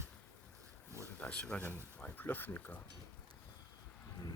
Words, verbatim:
뭐 날씨가 좀 많이 풀렸으니까 음,